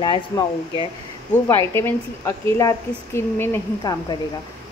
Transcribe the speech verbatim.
Melasma हो गया है, वो विटामिन सी अकेला आपकी स्किन में नहीं काम करेगा।